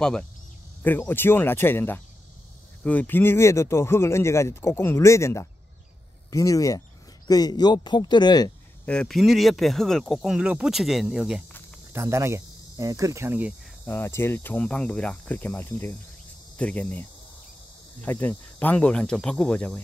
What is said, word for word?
봐봐. 그리고 지온을 낮춰야 된다. 그 비닐 위에도 또 흙을 얹어가지고 꼭꼭 눌러야 된다. 비닐 위에. 그 요 폭들을 어, 비닐 옆에 흙을 꼭꼭 눌러 붙여줘야 된다. 여기에 단단하게. 예, 그렇게 하는 게 어, 제일 좋은 방법이라 그렇게 말씀드리겠네요. 하여튼 방법을 한 좀 바꿔보자고요.